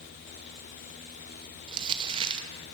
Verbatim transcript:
(no speech)